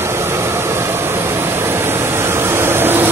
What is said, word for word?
(no speech)